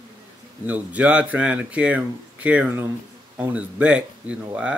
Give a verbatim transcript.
You know, Jah trying to carry him, carrying him on his back. You know, I